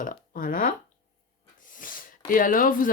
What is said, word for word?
Voilà. Voilà. Et alors, vous